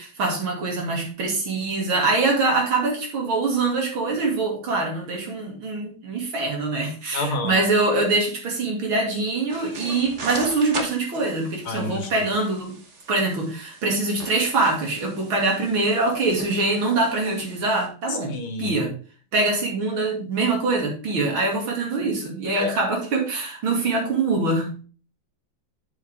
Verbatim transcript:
faço uma coisa mais precisa. Aí aga- acaba que, tipo, eu vou usando as coisas, vou, claro, não deixo um, um- um inferno, né? Aham. Mas eu, eu deixo, tipo assim, empilhadinho e. Mas eu sujo bastante coisa. Porque, tipo, se Ah, eu vou imagino. pegando. Por exemplo, preciso de três facas. Eu vou pegar a primeira, ok, sujei, não dá pra reutilizar? Tá bom, Sim. pia. Pega a segunda, mesma coisa, pia. Aí eu vou fazendo isso. E aí É, acaba que eu, no fim acumula.